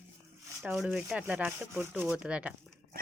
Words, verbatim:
తవుడు పెట్టి అట్లా రాస్తే పొట్టు పోతుందట.